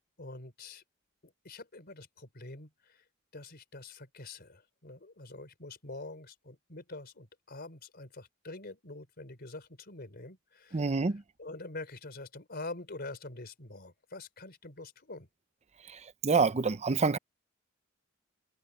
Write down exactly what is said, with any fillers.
Und ich habe immer das Problem, dass ich das vergesse, ne? Also, ich muss morgens und mittags und abends einfach dringend notwendige Sachen zu mir nehmen. Mhm. Und dann merke ich das erst am Abend oder erst am nächsten Morgen. Was kann ich denn bloß tun? Ja, gut, am Anfang